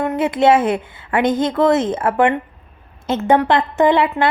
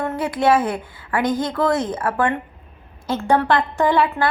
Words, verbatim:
घेतली आहे आणि ही गोळी आपण एकदम पातळ लाटणार